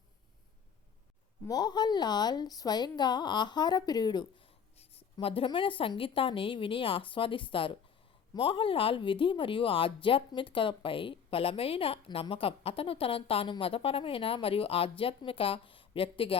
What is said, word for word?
మోహన్ లాల్ స్వయంగా ఆహార ప్రియుడు. మధురమైన సంగీతాన్ని విని ఆస్వాదిస్తారు. మోహన్ లాల్ విధి మరియు ఆధ్యాత్మికతపై బలమైన నమ్మకం. అతను తనను తాను మతపరమైన మరియు ఆధ్యాత్మిక వ్యక్తిగా